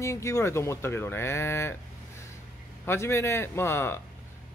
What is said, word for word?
人気ぐらいと思ったけどね。初めね、まあ